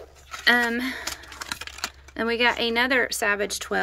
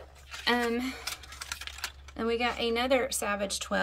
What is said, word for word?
Um, and we got another Savage twelve.